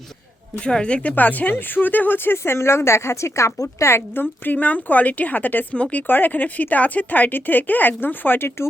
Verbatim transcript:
viewers দেখতে পাচ্ছেন শুরুতে হচ্ছে সেমিলং দেখাচ্ছে, কাপড়টা একদম প্রিমিয়াম কোয়ালিটি, হাতাটা স্মোকি করা, এখানে ফিতা আছে থার্টি থেকে একদম ফর্টি টু